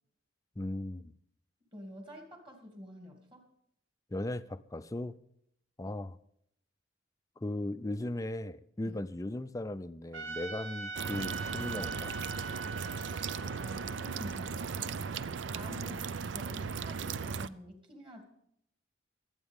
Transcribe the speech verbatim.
음, 너 여자 힙합 가수 좋아하는 애 없어? 여자 힙합 가수? 아, 그 요즘에 요- 완전 요즘 사람인데 메간지 트레이너인가? 어, 나는 그, 그 힙합 좋아하는 니키 미나즈